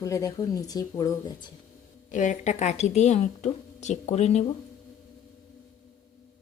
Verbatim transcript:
খুলে দেখো নিচেই পড়েও গেছে। এবার একটা কাঠি দিয়ে আমি একটু চেক করে নেব।